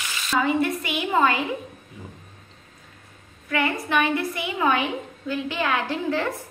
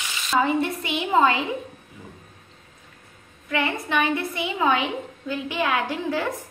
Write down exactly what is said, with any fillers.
Now in the same oil, friends, now in the same oil, we'll be adding this